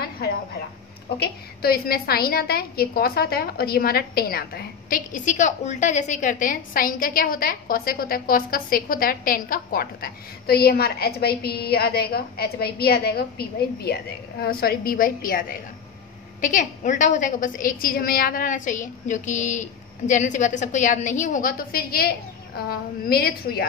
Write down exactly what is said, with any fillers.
हरा भरा। ओके, तो इसमें साइन आता है, ये कॉस आता है और ये हमारा टेन आता है। ठीक, इसी का उल्टा जैसे ही करते हैं, साइन का क्या होता है, कॉसेक होता है, कॉस का सेक होता है, टेन का कॉट होता है। तो ये हमारा एच बाई पी आ जाएगा, एच बाई बी आ जाएगा, पी बाई बी आ जाएगा, सॉरी बी बाई पी आ जाएगा। ठीक है, उल्टा हो जाएगा। बस एक चीज़ हमें याद रहना चाहिए, जो कि जनरल सी बातें सबको याद नहीं होगा, तो फिर ये आ, मेरे थ्रू याद